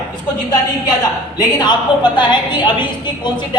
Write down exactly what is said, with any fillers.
इसको जिंदा नहीं किया था, लेकिन आपको पता है कि अभी इसकी कौन सी